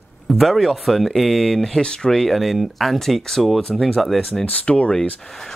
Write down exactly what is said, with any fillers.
Very often in history and in antique swords and things like this and in stories,